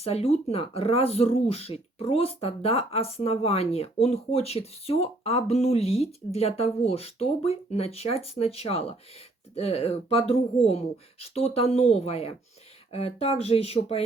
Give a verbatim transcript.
абсолютно разрушить, просто до основания. Он хочет все обнулить для того, чтобы начать сначала, по-другому, что-то новое. Также еще по